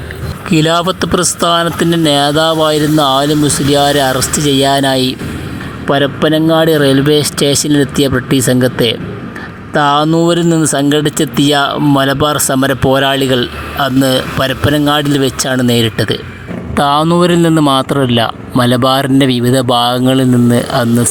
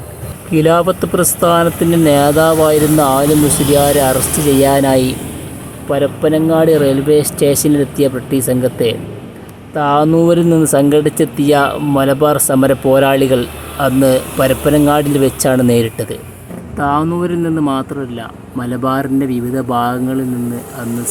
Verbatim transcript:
ഖിലാഫത്ത് പ്രസ്ഥാനത്തിൻ്റെ നേതാവായിരുന്ന ആലി മുസ്ലിയാരെ അറസ്റ്റ് ചെയ്യാനായി പരപ്പനങ്ങാടി റെയിൽവേ സ്റ്റേഷനിലെത്തിയ ബ്രിട്ടീഷ് സംഘത്തെ താനൂരിൽ നിന്ന് സംഘടിച്ചെത്തിയ മലബാർ സമര പോരാളികൾ അന്ന് പരപ്പനങ്ങാടിൽ വെച്ചാണ് നേരിട്ടത്. താനൂരിൽ നിന്ന് മാത്രമല്ല, മലബാറിൻ്റെ വിവിധ ഭാഗങ്ങളിൽ നിന്ന് അന്ന്